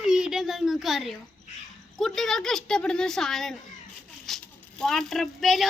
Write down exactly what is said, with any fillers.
Video എന്താ നിങ്ങൾക്ക് അറിയോ? കുട്ടികൾക്ക് ഇഷ്ടപ്പെടുന്ന ഒരു സാധനമാണ് വാട്ടർ ബലൂൺ.